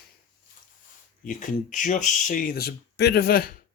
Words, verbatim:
you can just see there's a bit of a